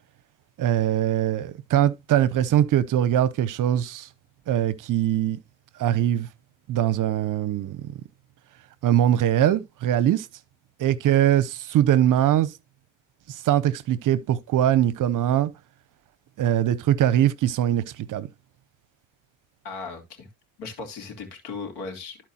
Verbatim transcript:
Euh, quand tu as l'impression que tu regardes quelque chose euh, qui arrive dans un, un monde réel, réaliste, et que soudainement, sans t'expliquer pourquoi ni comment, euh, des trucs arrivent qui sont inexplicables. Ah, ok. Moi, je pensais que c'était plutôt. Ouais, je-